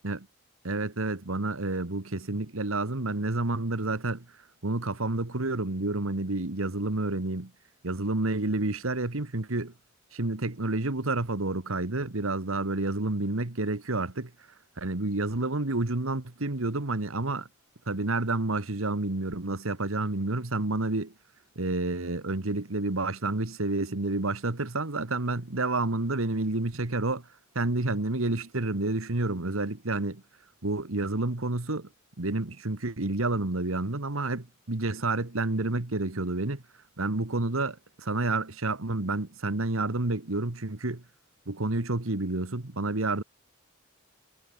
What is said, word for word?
E- Evet, evet, bana e, bu kesinlikle lazım. Ben ne zamandır zaten bunu kafamda kuruyorum, diyorum hani bir yazılım öğreneyim. Yazılımla ilgili bir işler yapayım çünkü şimdi teknoloji bu tarafa doğru kaydı. Biraz daha böyle yazılım bilmek gerekiyor artık. Hani bu yazılımın bir ucundan tutayım diyordum hani, ama tabii nereden başlayacağımı bilmiyorum, nasıl yapacağımı bilmiyorum. Sen bana bir e, öncelikle bir başlangıç seviyesinde bir başlatırsan zaten ben devamında benim ilgimi çeker o, kendi kendimi geliştiririm diye düşünüyorum. Özellikle hani bu yazılım konusu benim çünkü ilgi alanımda bir yandan, ama hep bir cesaretlendirmek gerekiyordu beni. Ben bu konuda sana yar- şey yapmam, ben senden yardım bekliyorum çünkü bu konuyu çok iyi biliyorsun. Bana bir yardım